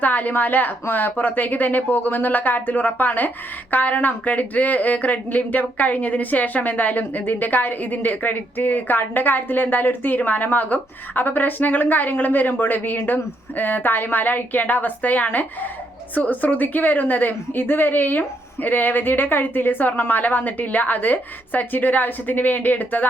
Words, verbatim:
താലിമാല പുറത്തേക്ക് തന്നെ പോകുമെന്നുള്ള കാര്യത്തിൽ ഉറപ്പാണ്. കാരണം ക്രെഡിറ്റ് ക്രെഡിറ്റ് ലിമിറ്റ് കഴിഞ്ഞതിന് ശേഷം എന്തായാലും ഇതിന്റെ കാര്യം ഇതിന്റെ ക്രെഡിറ്റ് കാർഡിന്റെ കാര്യത്തിൽ എന്തായാലും ഒരു തീരുമാനമാകും. അപ്പൊ പ്രശ്നങ്ങളും കാര്യങ്ങളും വരുമ്പോൾ വീണ്ടും താലിമാല അഴിക്കേണ്ട അവസ്ഥയാണ് ശ്രുതിക്ക് വരുന്നത്. ഇതുവരെയും രേവതിയുടെ കഴുത്തിൽ സ്വർണ്ണമാല വന്നിട്ടില്ല. അത് സച്ചിയുടെ ഒരു ആവശ്യത്തിന് വേണ്ടി എടുത്തതാണ്.